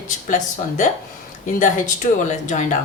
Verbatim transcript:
H plus வந்து இந்த H two ஓல ஜாயிண்ட் ஆகும்.